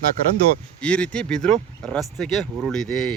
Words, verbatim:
ರತ್ನಾಕರಂದು ಈ ರೀತಿ ಬಿದಿರು ರಸ್ತೆಗೆ ಉರುಳಿದೆ.